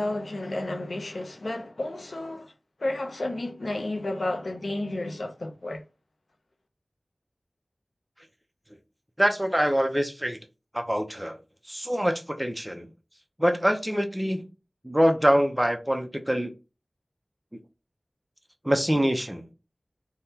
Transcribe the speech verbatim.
intelligent and ambitious, but also perhaps a bit naive about the dangers of the port. That's what I've always felt about her. So much potential, but ultimately brought down by political machination.